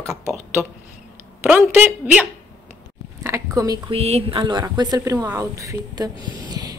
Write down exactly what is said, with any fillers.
cappotto. Pronte? Via! Eccomi qui. Allora, questo è il primo outfit.